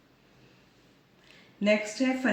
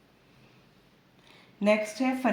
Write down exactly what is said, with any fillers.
next है